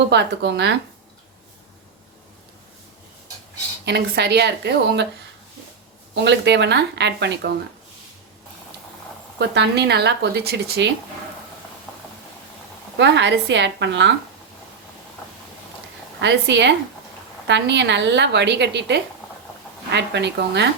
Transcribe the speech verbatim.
பார்த்துக்கோங்க. எனக்கு சரியாக இருக்குது. உங்கள் உங்களுக்கு தேவைன்னா ஆட் பண்ணிக்கோங்க. இப்போ தண்ணி நல்லா கொதிச்சிடுச்சு. இப்போ அரிசி ஆட் பண்ணலாம். அரிசியை தண்ணியை நல்லா வடிகட்டிட்டு ஆட் பண்ணிக்கோங்க.